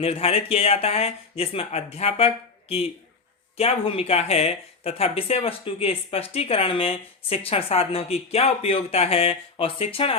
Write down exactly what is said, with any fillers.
निर्धारित किया जाता है, जिसमें अध्यापक की क्या भूमिका है तथा विषय वस्तु के स्पष्टीकरण में शिक्षण साधनों की क्या उपयोगिता है और शिक्षण